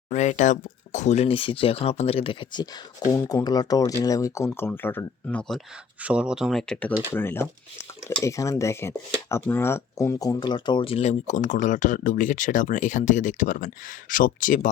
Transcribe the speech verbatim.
আমরা এটা খুলে নিছি। তো এখন আপনাদেরকে দেখাচ্ছি কোন কন্ট্রোলারটা অরিজিনাল এবং কোন কন্ট্রোলারটা নকল। সবার প্রথমে আমরা একটা একটা করে খুলে নিলাম। তো এখানে দেখেন আপনারা কোন কন্ট্রোলারটা অরিজিনাল এবং কোন কন্ট্রোলারটা ডুপ্লিকেট সেটা আপনারা এখান থেকে দেখতে পারবেন। সবচেয়ে